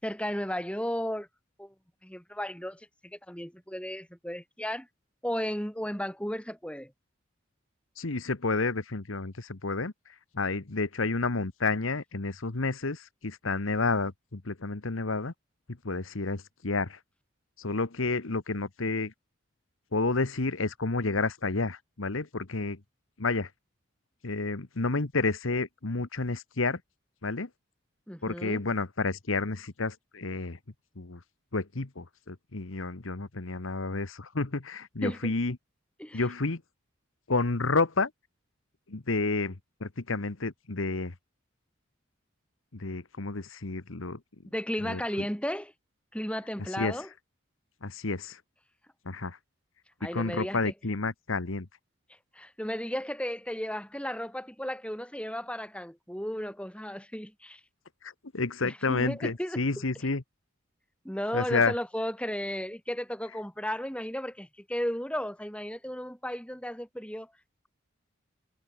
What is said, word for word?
cerca de Nueva York, o por ejemplo Bariloche, sé que también se puede, se puede esquiar, o en, o en Vancouver se puede. Sí, se puede, definitivamente se puede. Hay, de hecho, hay una montaña en esos meses que está nevada, completamente nevada, y puedes ir a esquiar. Solo que lo que no te puedo decir es cómo llegar hasta allá, ¿vale? Porque, vaya, eh, no me interesé mucho en esquiar, ¿vale? Porque, Ujú. bueno, para esquiar necesitas eh, tu, tu equipo, o sea, y yo, yo no tenía nada de eso. Yo fui, yo fui con ropa de prácticamente de, de, ¿cómo decirlo? ¿De clima Eh, cl- caliente? ¿Clima así es, templado? así es, ajá. Fui Ay, no con me digas ropa de que, clima caliente. no me digas que te, te llevaste la ropa tipo la que uno se lleva para Cancún o cosas así. Exactamente, sí, sí, sí. O No, no te sea, lo puedo creer. ¿Y qué te tocó comprar? Me imagino, porque es que qué duro. O sea, imagínate uno en un país donde hace frío.